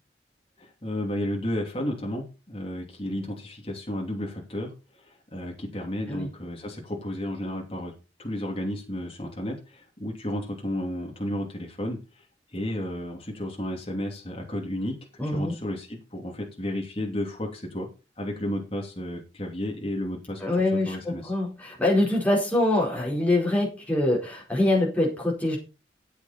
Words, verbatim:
Heu, bah, il y a le deux F A notamment, heu, qui est l'identification à double facteur, heu, qui permet Ah oui. donc, heu, ça c'est proposé en général par, heu, tous les organismes, heu, sur internet, où tu rentres ton ton numéro de téléphone et heu, ensuite tu reçois un S M S à code unique que tu Mmh rentres mh. sur le site pour en fait vérifier deux fois que c'est toi, avec le mot de passe, heu, clavier et le mot de passe que tu Oui, reçois oui, par je S M S. comprends. Bah, de toute façon, heu, il est vrai que rien ne peut être protégé